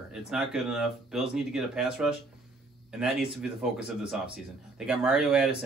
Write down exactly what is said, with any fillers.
It's not good enough. Bills need to get a pass rush, and that needs to be the focus of this offseason. They got Mario Addison.